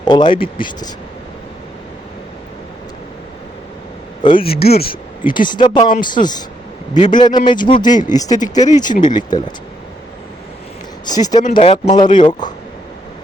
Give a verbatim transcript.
olay bitmiştir. Özgür, ikisi de bağımsız, birbirlerine mecbur değil, istedikleri için birlikteler. Sistemin dayatmaları yok.